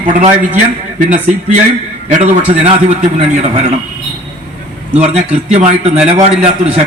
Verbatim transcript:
പിണറായി വിജയൻ, പിന്നെ C P I ഇടതുപക്ഷ ജനാധിപത്യ മുന്നണിയുടെ ഭരണം എന്ന് പറഞ്ഞാൽ കൃത്യമായിട്ട് നിലപാടില്ലാത്തൊരു